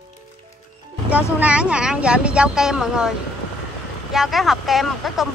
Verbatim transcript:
Cho Suna ở nhà ăn, giờ em đi giao kem mọi người. Giao cái hộp kem, một cái combo